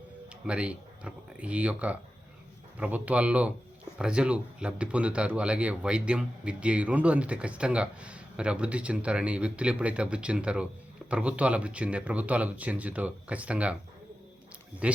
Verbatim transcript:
మరి ఈ యొక్క ప్రభుత్వాల్లో ప్రజలు లబ్ధి పొందుతారు. అలాగే వైద్యం, విద్య ఈ రెండు అందితే ఖచ్చితంగా మరి అభివృద్ధి చెందుతారని, వ్యక్తులు ఎప్పుడైతే అభివృద్ధి చెందుతారో ప్రభుత్వాలు అభివృద్ధి చెందే ప్రభుత్వాలు అభివృద్ధి చెందుతో ఖచ్చితంగా